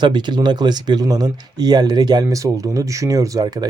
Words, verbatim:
tabii ki Luna Classic ve Luna'nın iyi yerlere gelmesi olduğunu düşünüyoruz arkadaşlar.